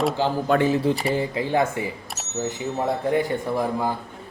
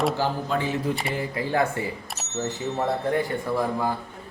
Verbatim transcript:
કામ ઉપાડી લીધું છે. કૈલાસે જો શિવમાળા કરે છે સવારમાં